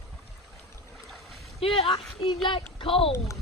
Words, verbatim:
You actually like cold.